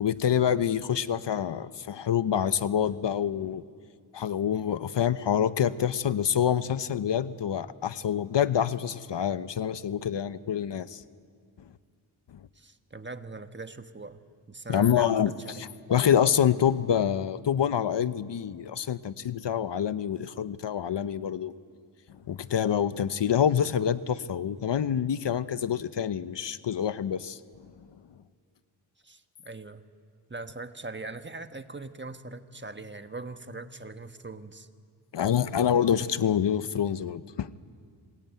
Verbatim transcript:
وبالتالي بقى بيخش بقى في في حروب مع عصابات بقى و وح- وفاهم حوارات كده بتحصل. بس هو مسلسل بجد، هو احسن، هو بجد احسن مسلسل في العالم، مش انا بس اللي بقول كده، يعني كل الناس. طب لا، ده انا لو كده اشوفه بقى، بس يا عم انا لا ما اتفرجتش عليه. واخد اصلا توب توب واحد على اي ام دي بي، اصلا التمثيل بتاعه عالمي والاخراج بتاعه عالمي برضه، وكتابة وتمثيل. لا هو مسلسل بجد تحفة، وكمان ليه كمان كذا جزء تاني، مش جزء واحد بس. ايوه. لا ما اتفرجتش عليه، انا في حاجات ايكونيك كده ما اتفرجتش عليها، يعني برضه ما اتفرجتش على جيم اوف ثرونز. انا انا برضه ما شفتش جيم اوف ثرونز برضه.